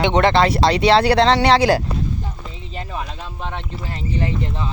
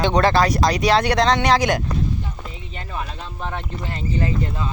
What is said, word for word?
ගොඩක් ඓතිහාසික තැනක් නේ අකිල. මේක කියන්නේ අලගම්බා රජුගේ හැංගිලා හිටියද